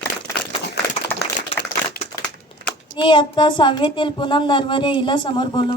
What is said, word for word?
मी आता सहावीतील पूनम नरवरे हिला समोर बोलू